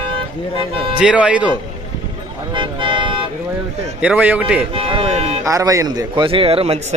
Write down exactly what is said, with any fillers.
Zero ఐదు ఇరవై ఒకటి అరవై ఎనిమిది. కోసి గారు మంచి